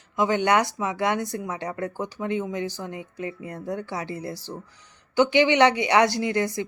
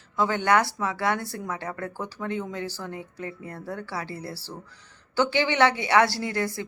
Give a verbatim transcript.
હવે લાસ્ટમાં ગાર્નિશિંગ માટે આપણે કોથમરી ઉમેરીશું અને એક પ્લેટની અંદર કાઢી લેશું. તો કેવી લાગી આજની રેસીપી?